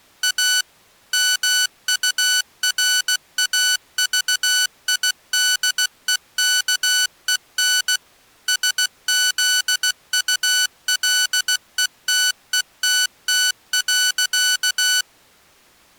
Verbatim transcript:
(no speech)